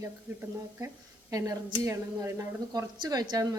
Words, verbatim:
ഇതൊക്കെ കിട്ടുന്നതൊക്കെ എനർജിയാണെന്ന് പറയുന്നത്. അവിടെ നിന്ന് കുറച്ച് കഴിച്ചാൽ